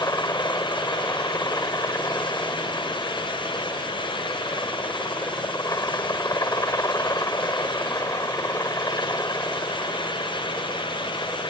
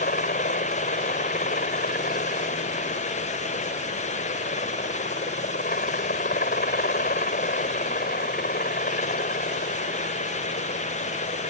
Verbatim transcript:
(no speech)